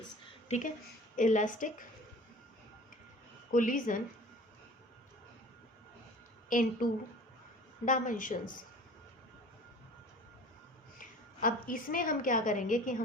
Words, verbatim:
ठीक है। Elastic collision in to dimensions. अब इसमें हम क्या करेंगे कि हम